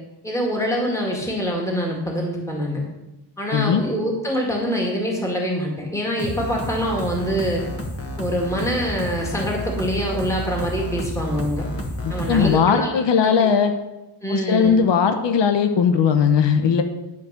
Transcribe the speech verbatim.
ஏதோ ஓரளவு நான் விஷயங்கள வந்து நானு பகிர்ந்துப்பேன் நானு. ஆனா, ம்ஹ்ம். ஒருத்தவங்கள்ட்ட வந்து நான் எதுவுமே சொல்லவே மாட்டேன். ஏன்னா, எப்ப பார்த்தாலும் அவங்க வந்து ஒரு மன சங்கடத்துக்குள்ளேயே உள்ளாக்குற மாரியே பேசுவாங்க அவங்க. நம்ம நிச்சயமா நல்லது பண்ணாலும் வார்த்தைகளால ஒரு சிலர் ம். வந்து வார்த்தைகளாலேயே கொன்றுவாங்கங்க. இல்ல